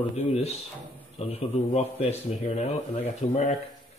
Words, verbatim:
To do this, so I'm just going to do a rough estimate here now, and I got to mark